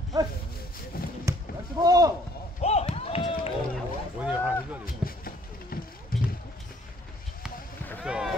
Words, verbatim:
원이 하나 해줘야 돼.